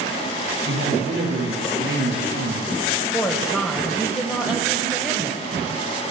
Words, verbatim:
For a time, he did not understand it.